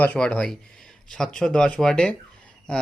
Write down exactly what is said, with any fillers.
দশ ওয়াট হয়। সাতশো দশ ওয়াটে